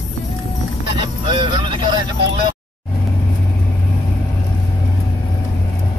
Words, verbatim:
Önümüzdeki aracı kollayalım.